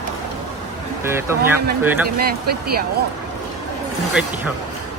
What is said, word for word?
คือต้มยำคือน้ำก๋วยเตี๋ยวก๋วยเตี๋ยว